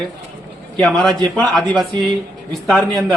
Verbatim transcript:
કે અમારા જે પણ આદિવાસી વિસ્તારની અંદર